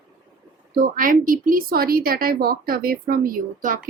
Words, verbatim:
तो I am deeply sorry that I walked away from you. तो आपके